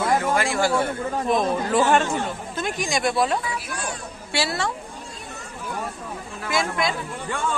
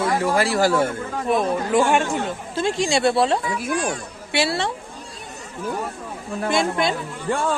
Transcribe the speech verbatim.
লোহারই ভালো হবে। ও লোহার গুলো তুমি কি নেবে বলো? পেন নাও, পেন পেন